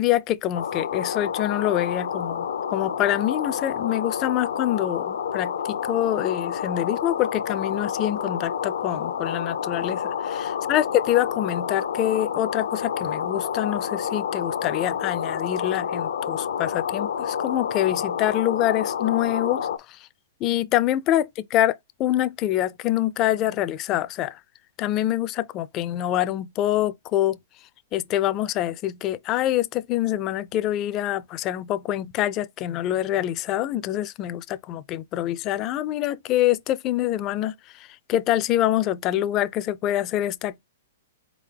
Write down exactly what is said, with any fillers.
Diría que como que eso yo no lo vería como, como para mí, no sé, me gusta más cuando practico eh, senderismo porque camino así en contacto con, con la naturaleza. ¿Sabes que te iba a comentar que otra cosa que me gusta, no sé si te gustaría añadirla en tus pasatiempos, es como que visitar lugares nuevos y también practicar una actividad que nunca haya realizado? O sea, también me gusta como que innovar un poco. Este, vamos a decir que, ay, este fin de semana quiero ir a pasear un poco en kayak que no lo he realizado. Entonces me gusta como que improvisar. Ah, mira que este fin de semana, ¿qué tal si vamos a tal lugar que se puede hacer esta